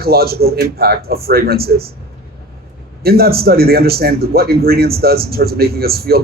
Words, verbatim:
ecological impact of fragrances. In that study, they understand what ingredients does in terms of making us feel